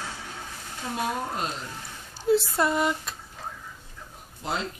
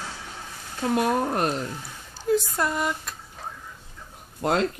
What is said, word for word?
Come on. You suck. Like